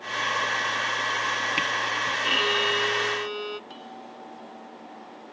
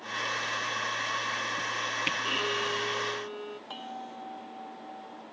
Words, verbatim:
(no speech)